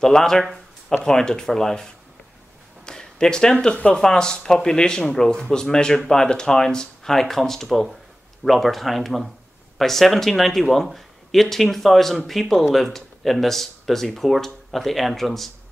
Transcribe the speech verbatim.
the latter appointed for life. The extent of Belfast's population growth was measured by the town's High Constable, Robert Hindman. By seventeen ninety-one, eighteen thousand people lived in this busy port at the entrance